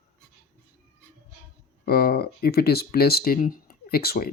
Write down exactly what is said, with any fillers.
uh, if it is placed in xy.